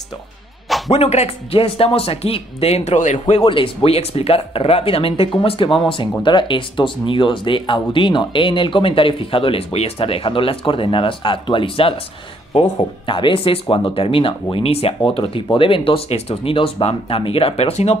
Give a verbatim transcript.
Bueno cracks, ya estamos aquí dentro del juego. Les voy a explicar rápidamente cómo es que vamos a encontrar estos nidos de Audino. En el comentario fijado les voy a estar dejando las coordenadas actualizadas. Ojo, a veces cuando termina o inicia otro tipo de eventos, estos nidos van a migrar, pero si no,